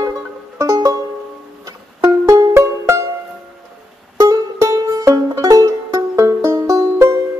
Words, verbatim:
(no speech)